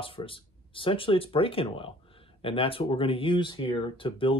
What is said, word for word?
phosphorus. Essentially, it's break-in oil. And that's what we're going to use here to build